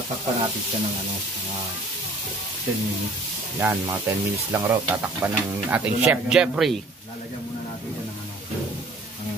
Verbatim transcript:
Takpan natin siya ng ano, mga ten minutes. Yan, mga ten minutes lang raw tatakpan ng ating Chef Jeffrey. Lalagyan muna natin siya ng ano.